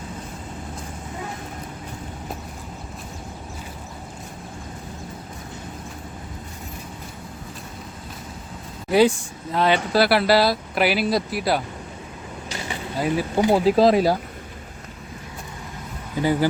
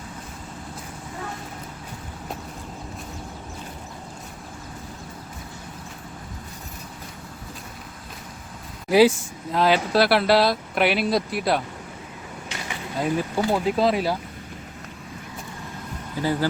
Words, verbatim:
Guys നേരത്തെ കണ്ട ക്രെയിനിങ് എത്തിയിട്ടാ. ഇന്നിപ്പം ഒതുക്കാൻ അറിയില്ല. പിന്നെ